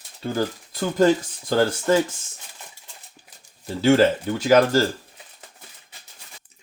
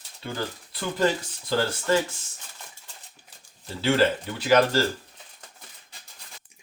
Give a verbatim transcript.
through the toothpicks so that it sticks, then do that. Do what you got to do.